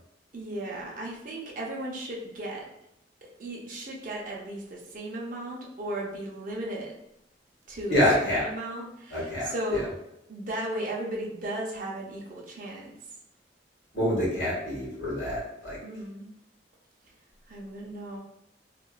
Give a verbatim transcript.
Yeah, I think everyone should get e- should get at least the same amount or be limited to a Yeah, a certain cap. amount. A cap, So yeah. that way everybody does have an equal chance. What would the cap be for that? Like Mm, I wouldn't know.